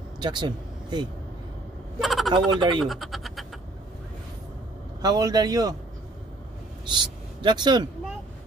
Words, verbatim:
Jackson, hey, how old are you? How old are you? Shh, Jackson.